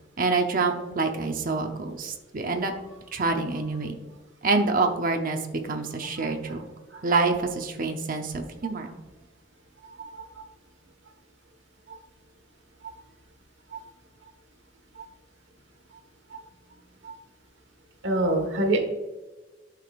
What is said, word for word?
And I jumped like I saw a ghost. We end up chatting anyway. And the awkwardness becomes a shared joke. Life has a strange sense of humor. Oh, have you